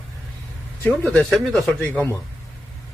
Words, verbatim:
지금도 대세입니다, 솔직히 가면.